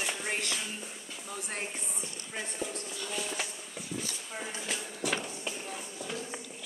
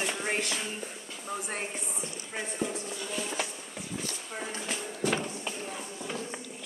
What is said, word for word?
decoration, mosaics, frescoes on the walls, furniture.